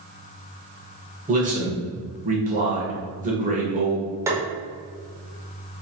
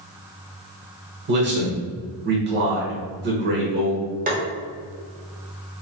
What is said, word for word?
"Listen," replied the great old